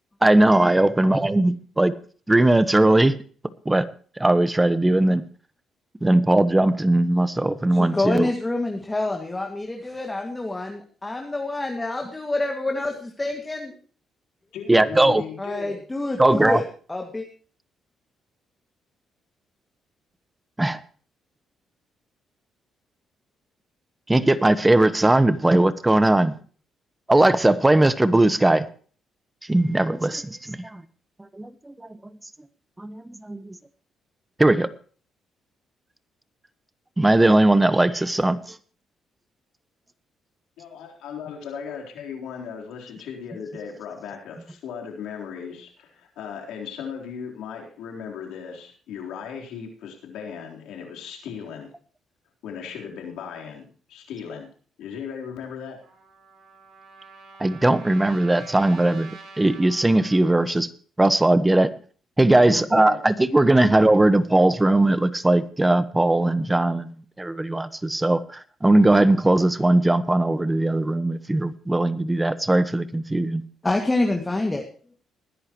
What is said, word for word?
I know. I opened mine like three minutes early, what I always try to do, and then then Paul jumped and must have opened So one go in too. his room and tell him, you want me to do it? I'm the one. I'm the one. I'll do what everyone else is thinking. Yeah, go. All right, do it, Go, do girl. it. I'll be. Can't get my favorite song to play. What's going on? Alexa, play Mister Blue Sky. She never listens to me. Here we go. Am I the only one that likes this song? No, I, I love it, but I got to tell you one that I was listening to the other day. It brought back a flood of memories. Uh, and some of you might remember this. Uriah Heep was the band, and it was Stealin' when I should have been buying. Stealin'. Does anybody remember that? I don't remember that song, but I've, you sing a few verses. Russell, I'll get it. Hey guys, uh, I think we're going to head over to Paul's room. It looks like uh, Paul and John and everybody wants to. So I'm going to go ahead and close this one, jump on over to the other room if you're willing to do that. Sorry for the confusion. I can't even find it.